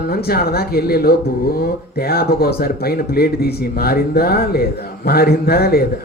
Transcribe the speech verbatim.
నుంచి ఆడదాకా వెళ్ళే లోపు తేపకోసారి పైన ప్లేట్ తీసి మారిందా లేదా మారిందా లేదా